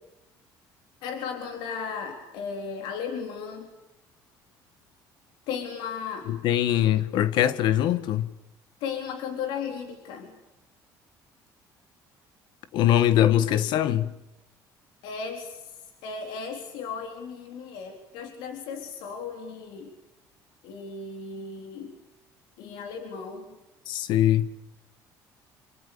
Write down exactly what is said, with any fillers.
Era aquela banda é, alemã. Tem uma, Tem orquestra junto? tem uma cantora lírica. O nome da música é Sam? S, é S O M M E. Eu acho que deve ser sol e, e, em alemão. Sei.